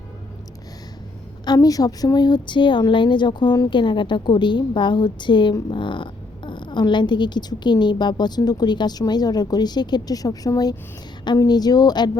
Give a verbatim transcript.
আমি সবসময় হচ্ছে অনলাইনে যখন কেনাকাটা করি বা হচ্ছে অনলাইন থেকে কিছু কিনি বা পছন্দ করি, কাস্টমাইজ অর্ডার করি, সেক্ষেত্রে সবসময় আমি নিজেও অ্যাডভান্স